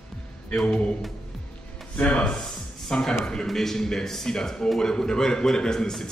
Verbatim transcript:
it will serve as some kind of illumination there to see that, oh, where the, where the person is sitting.